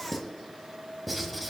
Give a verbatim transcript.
(no speech)